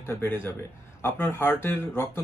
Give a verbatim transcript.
এটা বেড়ে যাবে। আপনার হার্টের রক্ত